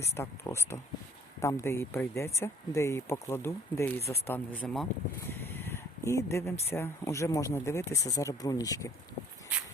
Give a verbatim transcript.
Ось так просто. Там, де їй прийдеться, де її покладу, де її застане зима. І дивимося, вже можна дивитися зараз брунічки.